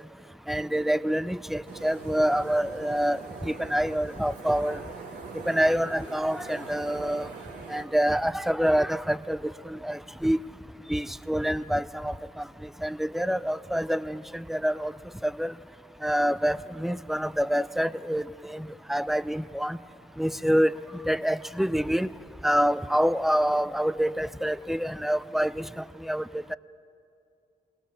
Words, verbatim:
and regularly check check uh, our uh, keep an eye on of our keep an eye on accounts and uh, and uh, several other factors which will actually be stolen by some of the companies. And there are also, as I mentioned, there are also several uh, web, means one of the website uh, named Have I Been Warned, means uh, that actually reveal uh, how uh, our data is collected and uh, by which company our data